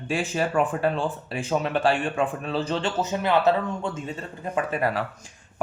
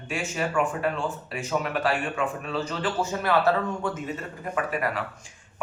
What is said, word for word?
They share profit and loss ratio में बताई हुई है प्रॉफिट एंड लॉस। जो जो क्वेश्चन में आता है उनको धीरे धीरे करके पढ़ते रहना।